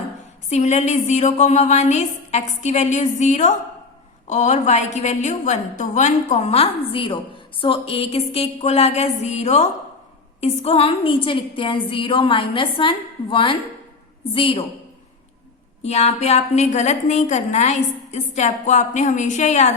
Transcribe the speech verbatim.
Similarly zero comma one is x की value zero और Y की वैल्यू वन, तो वन कॉमा जीरो। सो ए किसके इक्वल आ गया जीरो, इसको हम नीचे लिखते हैं zero minus one, one zero. यहाँ पे आपने गलत नहीं करना है, इस स्टेप को आपने हमेशा याद